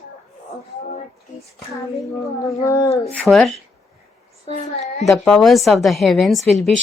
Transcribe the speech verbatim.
For the powers of the heavens will be